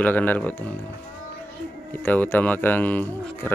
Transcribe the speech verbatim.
Silakan dapat teman-teman. Kita utamakan